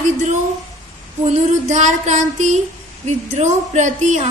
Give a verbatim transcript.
विद्रोह, पुनरुद्धार क्रांति, विद्रोह प्रति